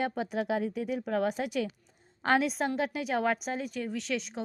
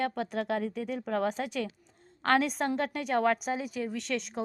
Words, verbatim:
या पत्रकारितेतील प्रवासाचे आणि संघटनेच्या वाटचालीचे विशेष कौतुक